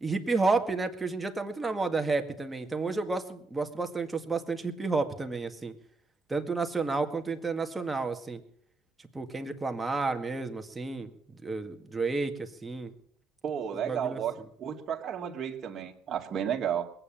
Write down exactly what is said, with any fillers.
E hip hop, né? Porque hoje em dia tá muito na moda rap também. Então hoje eu gosto, gosto bastante, ouço bastante hip hop também, assim. Tanto nacional quanto internacional, assim. Tipo, Kendrick Lamar mesmo, assim. Drake, assim. Pô, legal, gosto. Curto pra caramba Drake também. Acho bem legal.